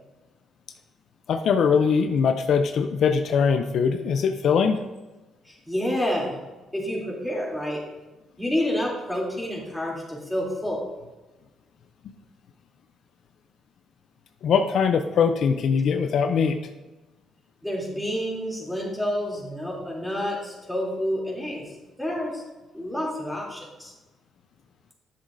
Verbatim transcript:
I've never really eaten much veg- vegetarian food. Is it filling? Yeah, if you prepare it right, you need enough protein and carbs to feel full. What kind of protein can you get without meat? There's beans, lentils, no- uh, nuts, tofu, and eggs. There's lots of options.